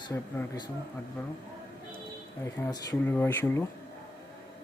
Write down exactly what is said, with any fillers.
আপনার কিছু আট বারো, এখানে আছে ষোলো বাই ষোলো।